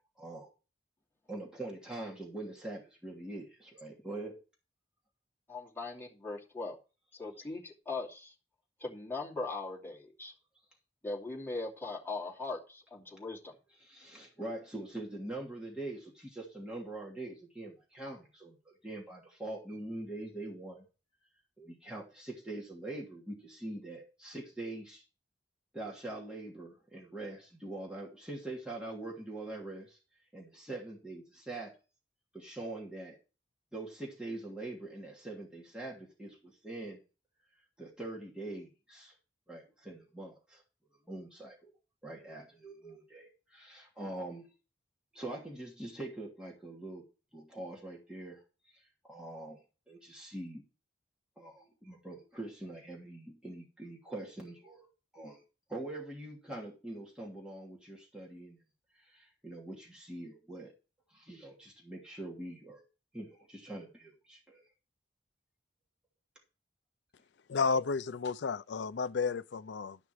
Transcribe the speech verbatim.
um, on appointed times of when the Sabbath really is, right? Go ahead. Psalms nineteen, verse twelve. So teach us to number our days, that we may apply our hearts unto wisdom. Right. So it says the number of the days. So teach us to number our days. Again, by counting. So again, by default, new moon days, day one. When we count the six days of labor, we can see that six days thou shalt labor and rest and do all that. Six days shalt thou work and do all that rest. And the seventh day is the Sabbath. But showing that those six days of labor and that seventh day Sabbath is within the thirty days, right, within the month, the moon cycle, right, after new moon day. Um, so I can just, just take a like a little little pause right there, um, and just see um, my brother Christian like have any any any questions or um or wherever you kind of you know stumbled on with your studying, you know what you see or what you know just to make sure we are you know just trying to build with you. No, praise to the Most High. Uh, my bad if I'm uh,